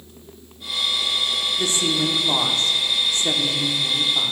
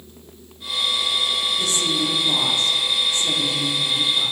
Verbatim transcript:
The ceiling lost, seventeen point five.